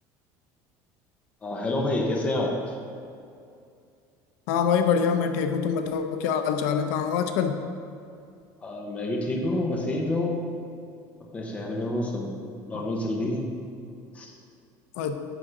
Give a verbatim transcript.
हाँ, हेलो भाई, कैसे हैं आप? हाँ भाई बढ़िया। मैं ठीक हूँ। तुम बताओ क्या हाल चाल है, कहाँ हो आजकल? आ, मैं भी ठीक हूँ, बस यहीं पे हूँ। अपने शहर में हूँ, सब नॉर्मल चल रही है।